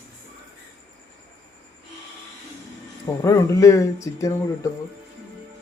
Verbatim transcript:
കുറേ ഉണ്ടല്ലേ ചിക്കനൊക്കെ കിട്ടുമ്പോൾ.